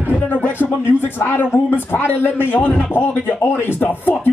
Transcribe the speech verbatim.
Been in a direction where music, sliding room is crowded. Let me on and I'm hogging your audience. The fuck you.